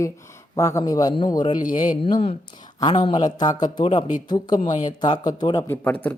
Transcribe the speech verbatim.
வாகம் இவ இன்னும் உரலியே, இன்னும் ஆணவமல தாக்கத்தோடு அப்படி தூக்கமய தாக்கத்தோடு அப்படி படுத்திருக்க